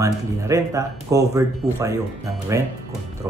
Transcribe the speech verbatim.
monthly na renta, covered po kayo ng rent control.